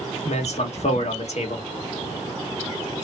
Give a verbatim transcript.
Men slumped forward on the table.